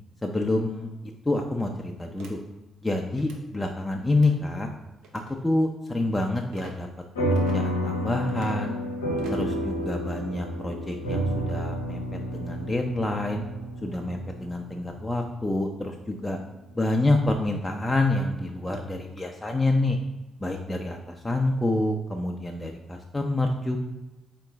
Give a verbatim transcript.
Sebelum itu aku mau cerita dulu. Jadi belakangan ini Kak, aku tuh sering banget ya dapat pekerjaan tambahan, terus juga banyak proyek yang sudah mepet dengan deadline, sudah mepet dengan tenggat waktu, terus juga banyak permintaan yang di luar dari biasanya nih, baik dari atasanku, kemudian dari customer juga